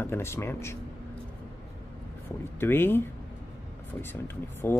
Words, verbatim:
Not gonna smash. forty-three, forty-seven twenty-four.